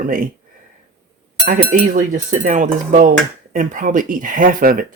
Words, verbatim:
for me. I could easily just sit down with this bowl and probably eat half of it.